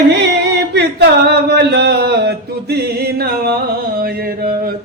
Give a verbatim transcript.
बितावला तू दीनवायर